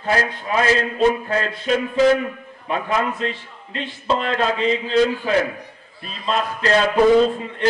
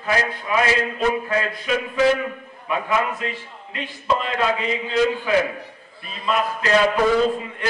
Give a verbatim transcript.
Kein Schreien und kein Schimpfen. Man kann sich nicht mal dagegen impfen. Die Macht der Doofen